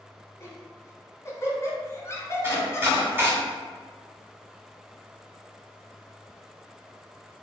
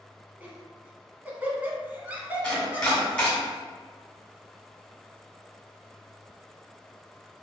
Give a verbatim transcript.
(no speech)